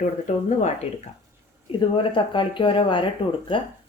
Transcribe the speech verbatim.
ഇട്ട് കൊടുത്തിട്ട് ഒന്ന് വാട്ടിയെടുക്കാം. ഇതുപോലെ തക്കാളിക്ക് ഓരോ വര ഇട്ട് കൊടുക്കുക.